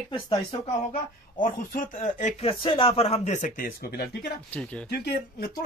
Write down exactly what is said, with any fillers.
पे सताईस सौ का होगा और खूबसूरत एक सेल ऑफर हम दे सकते हैं इसको फिलहाल, ठीक है ना? ठीक है, क्योंकि